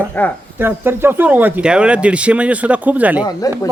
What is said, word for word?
त्र्याहत्तरच्या सुरुवाती त्यावेळेला दीडशे म्हणजे सुद्धा खूप झाले.